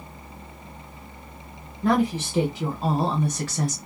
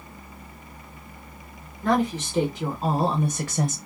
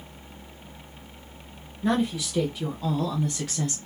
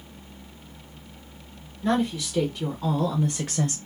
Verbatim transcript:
Not if you staked your all on the success